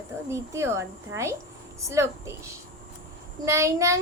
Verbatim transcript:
তো দ্বিতীয় অধ্যায় শ্লোক তেইশ। নৈনান